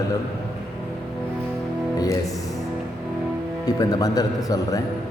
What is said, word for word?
Hello yes இப்போ இந்த மந்திரத்தை சொல்கிறேன்.